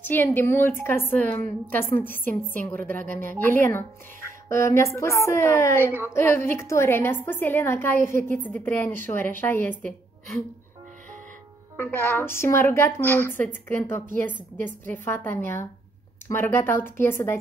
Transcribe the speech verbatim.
suficient de mulți ca să, ca să nu te simți singură, draga mea. Elena, mi-a spus, da, da, Victoria, mi-a spus Elena că ai o fetiță de trei anișori, așa este? Da. Și m-a rugat mult să-ți cânt o piesă despre fata mea. M-a rugat altă piesă, dar